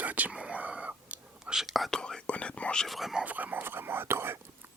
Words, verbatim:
dates, ils m'ont... Euh, j'ai adoré, honnêtement, j'ai vraiment, vraiment, vraiment adoré.